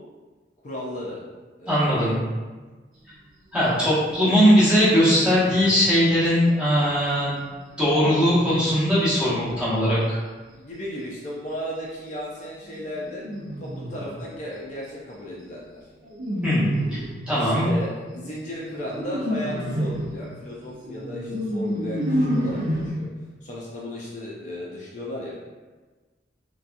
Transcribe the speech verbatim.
kuralları. Anladım. Ha, toplumun bize gösterdiği şeylerin eee, doğruluğu konusunda bir soru mu tam olarak? Gibi gibi işte o mağaradaki yansıyan şeyler de toplum tarafından ger- gerçek kabul edilenler. Hmm, tamam. İşte zinciri kıran da hayatı sorgulayan filozof ya da işte sorgulayan kişi olarak geçiyor. Sonrasında bunu işte e, dışlıyorlar ya.